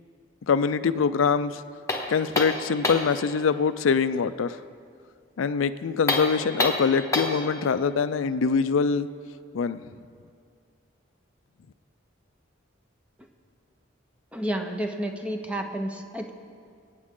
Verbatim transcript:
community programs can spread simple messages about saving water and making conservation a collective movement rather than an individual one. Yeah, definitely it happens. I